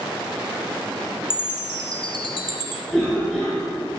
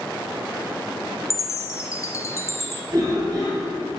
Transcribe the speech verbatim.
(no speech)